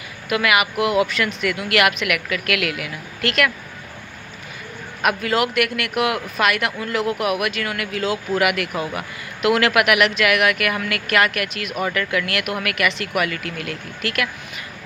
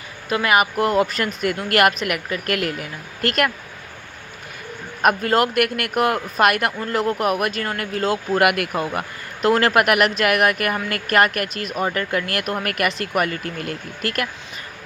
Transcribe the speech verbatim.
तो मैं आपको ऑप्शंस दे दूँगी, आप सिलेक्ट करके ले लेना, ठीक है। अब व्लॉग देखने का फ़ायदा उन लोगों को होगा जिन्होंने व्लॉग पूरा देखा होगा, तो उन्हें पता लग जाएगा कि हमने क्या क्या चीज़ ऑर्डर करनी है, तो हमें कैसी क्वालिटी मिलेगी, ठीक है।